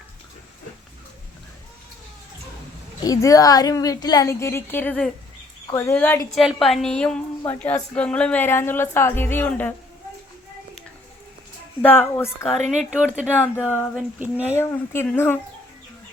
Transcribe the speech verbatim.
ഇത് ആരും വീട്ടിൽ അനുകരിക്കരുത്. കൊതുക് അടിച്ചാൽ പനിയും മറ്റു അസുഖങ്ങളും വരാനുള്ള സാധ്യതയുണ്ട്. ദാ ഓസ്കാറിന് ഇട്ട് കൊടുത്തിട്ടാണ് അവൻ പിന്നെയും തിന്നു.